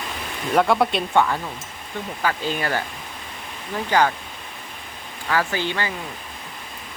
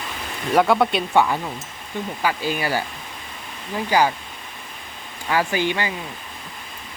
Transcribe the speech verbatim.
แล้วก็ประเก็นฝาผมซึ่งผมตัดเองแหละเนื่องจาก อาร์ ซี แม่ง